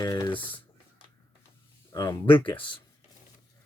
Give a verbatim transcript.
is um, Lucas.